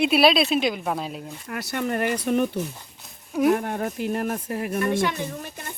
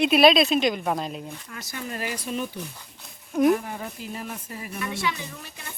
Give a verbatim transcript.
ইতিলাই dressing table বানাই লাগেন আর সামনে রাখছে নতুন আর আরো তিন আন আছে হেগুন নতুন